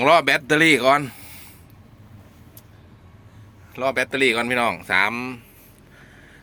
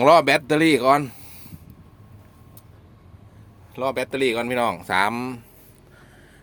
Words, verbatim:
รอแบตเตอรี่ก่อนรอแบตเตอรี่ก่อนพี่น้องสาม